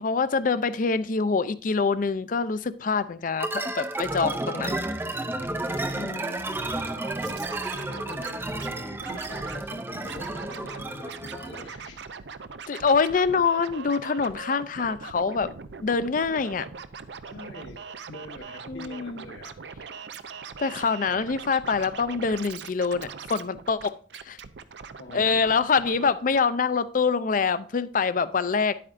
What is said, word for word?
เพราะว่าจะเดินไปเทรนทีโหอีกกิโลนึงก็รู้สึกพลาดเหมือนกันนะแบบไปจองตรงนั้นโอ้ยแน่นอนดูถนนข้างทางเขาแบบเดินง่ายอ่ะใช่เดินแบบแฮปปี้มากเลยอะแต่คราวนั้นที่ฝ้ายไปแล้วต้องเดินหนึ่งกิโลเนี่ยฝนมันตก อ๋อเออแล้วคราวนี้แบบไม่ยอมนั่งรถตู้โรงแรมเพิ่งไปแบบวันแรก